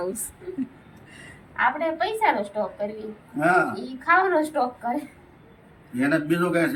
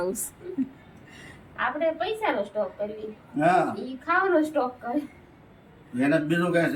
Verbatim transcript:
આપણે પૈસાનો સ્ટોક કરવી, હા ઈ ખાવાનો સ્ટોક કરે. એને બીજું કઈ